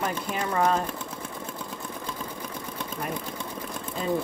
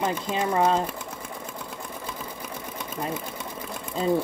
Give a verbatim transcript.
my camera, my, and